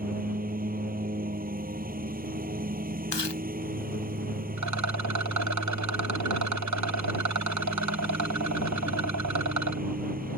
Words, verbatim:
(no speech)